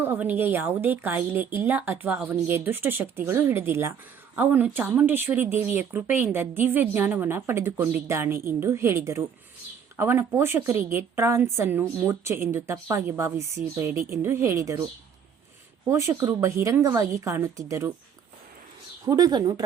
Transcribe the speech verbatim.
ಅವನಿಗೆ ಯಾವುದೇ ಕಾಯಿಲೆ ಇಲ್ಲ ಅಥವಾ ಅವನಿಗೆ ದುಷ್ಟಶಕ್ತಿಗಳು ಹಿಡಿದಿಲ್ಲ. ಅವನು ಚಾಮುಂಡೇಶ್ವರಿ ದೇವಿಯ ಕೃಪೆಯಿಂದ ದಿವ್ಯ ಜ್ಞಾನವನ್ನು ಪಡೆದುಕೊಂಡಿದ್ದಾನೆ ಎಂದು ಹೇಳಿದರು. ಅವನ ಪೋಷಕರಿಗೆ ಟ್ರಾನ್ಸ್ ಅನ್ನು ಮೂರ್ಛೆ ಎಂದು ತಪ್ಪಾಗಿ ಭಾವಿಸಬೇಡಿ ಎಂದು ಹೇಳಿದರು. ಪೋಷಕರು ಬಹಿರಂಗವಾಗಿ ಕಾಣುತ್ತಿದ್ದರು. ಹುಡುಗನು